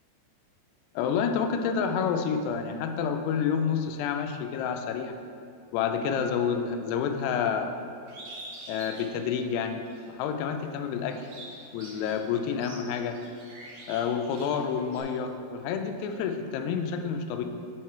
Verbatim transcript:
والله انت ممكن تبدأ بحاجة بسيطة، يعني حتى لو كل يوم نص ساعة مشي كده على السريع، وبعد كده زودها زودها آه، بالتدريج يعني. وحاول كمان تهتم بالأكل والبروتين أهم حاجة، آه، والخضار والمية والحاجات دي بتفرق في التمرين بشكل مش طبيعي.